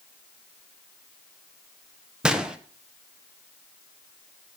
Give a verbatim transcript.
(no speech)